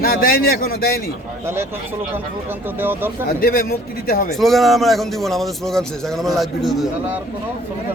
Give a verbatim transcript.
না দেয়নি, এখনো দেয়নি। তাহলে এখন স্লোগান স্লোগান তো দেওয়া দরকার, দেবে, মুক্তি দিতে হবে। স্লোগান আমরা এখন দিব না, আমাদের স্লোগান শেষ, এখন আমরা লাইভ ভিডিও দেব।